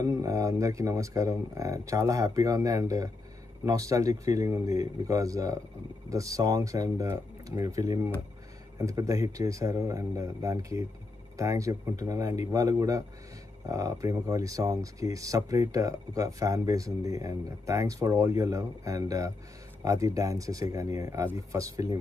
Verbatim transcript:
అందరికీ నమస్కారం. చాలా హ్యాపీగా ఉంది అండ్ నాస్టాలజిక్ ఫీలింగ్ ఉంది బికాజ్ ద సాంగ్స్ అండ్ మీరు ఫిలిం ఎంత పెద్ద హిట్ చేశారు అండ్ దానికి థ్యాంక్స్ చెప్పుకుంటున్నాను. అండ్ ఇవాళ కూడా ప్రేమ కావాలి సాంగ్స్కి సపరేట్ ఒక ఫ్యాన్ బేస్ ఉంది and thanks for all your love. And అది డాన్సెసే కానీ అది ఫస్ట్ ఫిలిం